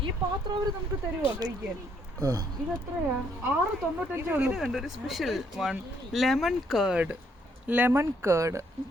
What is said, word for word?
ഈ പാത്രം അവര് നമുക്ക് തരുമോ കഴിക്കാൻ? ഇതെത്രയാ? ആറ് തൊണ്ണൂറ്റഞ്ചേ ഉള്ളൂ. ഒരു special one lemon curd lemon curd